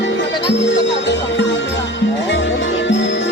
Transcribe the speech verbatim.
ไปนั่งกินกระเป๋าไปสอง